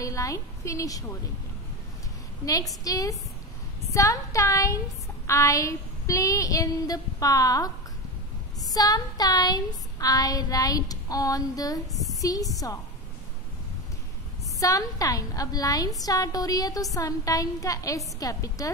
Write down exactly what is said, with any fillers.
Line finish हो रही है। Next is sometimes I play in the park, sometimes I ride on the seesaw. Sometime, अब line start हो रही है तो समटाइम का एस कैपिटल